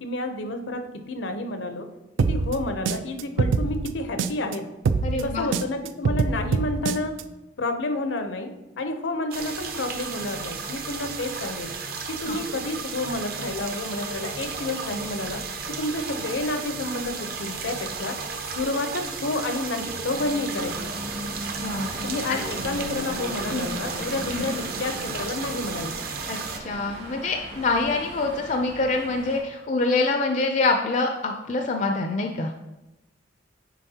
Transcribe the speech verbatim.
की मी आज दिवसभरात किती नाही म्हणालो, किती हो म्हणालो इज इक्वल टू मी किती हॅपी आहे. अरे कसं होतं ना की तुम्हाला नाही म्हणताना प्रॉब्लेम होणार नाही आणि हो म्हणताना पण प्रॉब्लेम होणार नाही. मी तुम्हाला तेच सांगेन की तुम्ही कधीच हो म्हणत राहिला हो म्हणत राहिला एक दिवस नाही म्हणाला की तुमचे सगळे नातेसंबंध सुटतील. त्यापेक्षा सुरुवातच हो आणि नाही दोघंही करायचं. तुम्ही आज एका मित्राला हो म्हणत असता उद्या दुसऱ्या दुसऱ्याच मित्राला नाही म्हणायचं. अच्छा. म्हणजे नाही आणि होचं समीकरण म्हणजे उरलेलं म्हणजे जे आपलं आपलं समाधान नाही का?